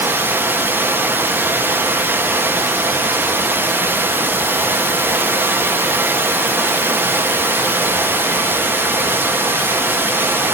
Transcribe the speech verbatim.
(no speech)